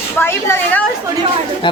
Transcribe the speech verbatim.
vibe लगेगा और